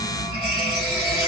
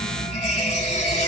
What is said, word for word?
(no speech)